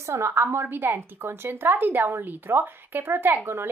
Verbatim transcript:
Sono ammorbidenti concentrati da un litro che proteggono le